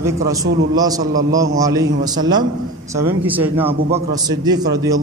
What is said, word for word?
avec Rasulullah sallallahu alayhi wa sallam. Ça même qui Sayyidina Abu Bakr as-Siddiq radiyallahu